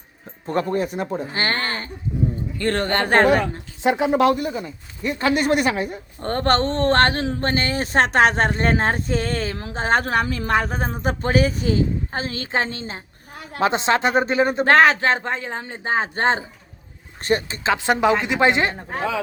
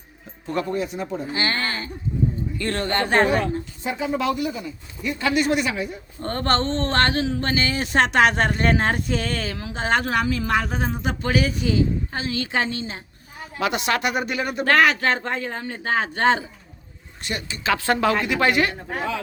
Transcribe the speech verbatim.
फुगा फुगा याचं ना पडत. हिरोगार झाला. सरकारनं भाव दिलं का नाही हे खानदेश मध्ये सांगायचं. हो भाऊ अजून पण सात हजार लेणारचे मग अजून आम्ही मालता तर पडेचे अजून इका नाही ना. मग आता सात हजार दिल्यानंतर दहा हजार पाहिजे आमले दहा हजार. कापसान भाव किती पाहिजे.